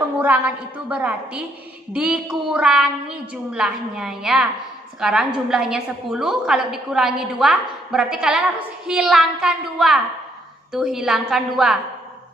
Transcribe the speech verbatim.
Pengurangan itu berarti dikurangi jumlahnya ya. Sekarang jumlahnya sepuluh, kalau dikurangi dua berarti kalian harus hilangkan dua. Tuh hilangkan dua.